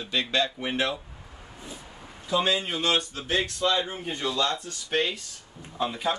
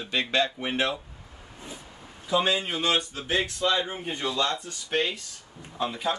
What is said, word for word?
The big back window. Come in, you'll notice the big slide room gives you lots of space on the couch.